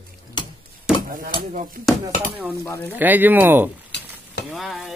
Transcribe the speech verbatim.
कहीं जिमो